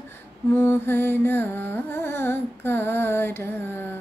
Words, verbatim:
मोहनाकारा।